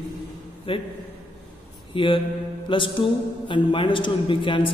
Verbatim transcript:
right? Here plus two and minus two will be cancelled.